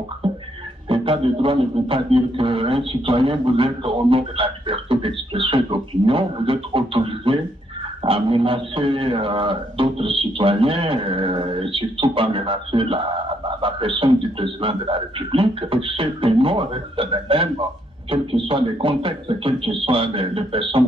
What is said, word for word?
L'état de droit ne veut pas dire qu'un citoyen, vous êtes au nom de la liberté d'expression et d'opinion, vous êtes autorisé à menacer euh, d'autres citoyens, euh, et surtout pas menacer la, la, la personne du président de la République. Ces pénaux restent les mêmes, quels que soient les contextes, quelles que soient les, les personnes